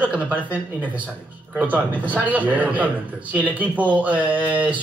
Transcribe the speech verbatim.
que me parecen innecesarios. Creo Total. que son innecesarios. Yeah, totalmente. Si el equipo... Eh,